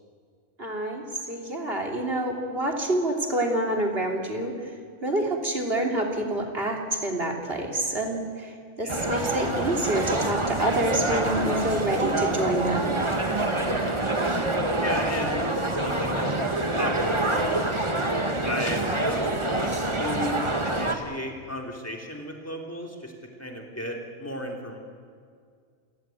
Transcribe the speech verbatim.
I see. Yeah. You know, watching what's going on around you really helps you learn how people act in that place. And this makes it easier to talk to others when you feel ready to join them. initiate conversation with locals just to kind of get more information